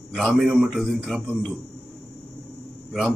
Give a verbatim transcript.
ಗ್ರಾಮೀಣ ಮಟ್ಟದಿಂದ ಬಂದು ಗ್ರಾಮ